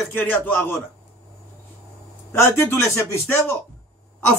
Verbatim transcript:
ευκαιρία του αγώνα. Δηλαδή τι του λες, σε πιστεύω?